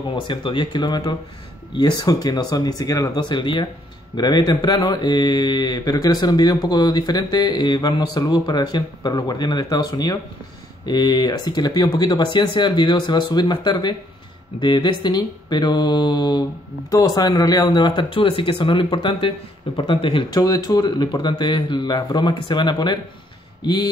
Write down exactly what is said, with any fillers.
como ciento diez kilómetros, y eso que no son ni siquiera las doce del día. Grabé temprano, eh, pero quiero hacer un video un poco diferente. Eh, van unos saludos para la gente, para los guardianes de Estados Unidos, eh, así que les pido un poquito de paciencia. El video se va a subir más tarde de Destiny, pero todos saben en realidad dónde va a estar Chur, así que eso no es lo importante. Lo importante es el show de Chur, lo importante es las bromas que se van a poner. Y